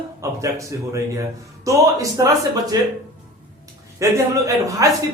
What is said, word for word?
Object से हो रही है। तो इस तरह से बच्चे यदि हम लोग एडवाइस की